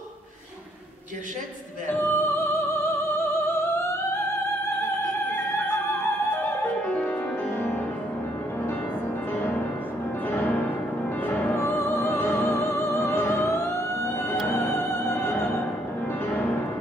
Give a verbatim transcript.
geschätzt werden.